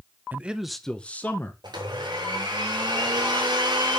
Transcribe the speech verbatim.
and it is still summer.